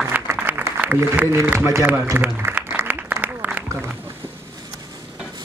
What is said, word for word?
oyo tubende n'ekima ky'abantu bano.